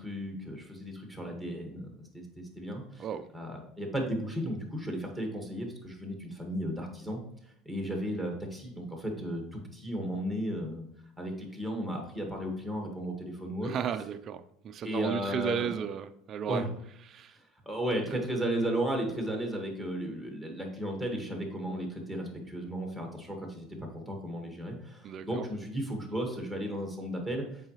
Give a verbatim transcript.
trucs, je faisais des trucs sur l'A D N, c'était c'était c'était bien. Waouh! Heu, il y a pas de débouchés, donc du coup, je suis allé faire téléconseiller parce que je venais d'une famille, heu, d'artisans et j'avais le taxi. Donc en fait, heu, tout petit, on m'emmenait, heu, avec les clients, on m'a appris à parler aux clients, à répondre au téléphone ou autre Ah d'accord, donc ça t'a et rendu très à l'aise, heu, heu, à ouais. l'oral? Heu, ouais, très, très à l'aise à l'oral et très à l'aise avec, heu, le le la la clientèle et je savais comment les traiter respectueusement, faire attention quand ils étaient pas contents, comment les gérer. Donc je D'accord. me suis dit: «Il faut que je bosse, je vais aller dans un centre d'appel».